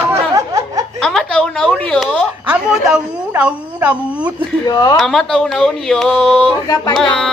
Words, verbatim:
Ama tahu-tahu yo. Amo tahu, tahu, tahu. Ama tahu-tahu yo.